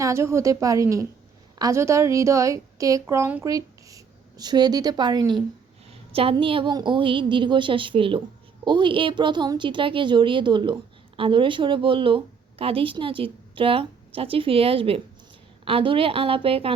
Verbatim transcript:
আজও হতে পারিনি, আজও তার হৃদয়কে কংক্রিট ছুঁয়ে দিতে পারিনি। চাঁদনি এবং ওহি দীর্ঘশ্বাস ফেলল। ওহি এই প্রথম চিত্রাকে জড়িয়ে ধরল, আদরে সরে বলল, কাঁদিস না চিত্রা, চাচি ফিরে আসবে। আদরে আলাপে